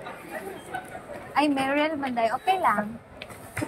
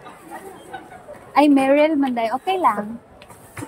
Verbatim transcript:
Ay, Meryl Manday, okay lang.